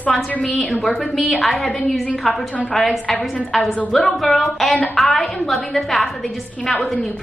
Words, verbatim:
sponsor me and work with me. I have been using Coppertone products ever since I was a little girl, and I am loving the fact that they just came out with a new